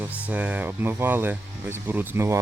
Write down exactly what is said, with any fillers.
Все обмивали, весь бруд змивали.